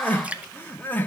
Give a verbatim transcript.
(no speech)